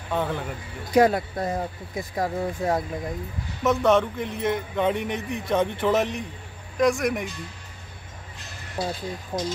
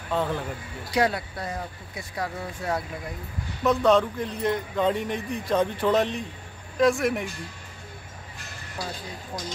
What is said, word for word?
आग लगा दी। क्या लगता है आपको किस कारणों से आग लगाई? बस दारू के लिए। गाड़ी नहीं दी, चाबी छोड़ा ली, पैसे नहीं दी।